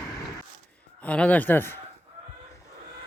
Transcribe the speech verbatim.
Arkadaşlar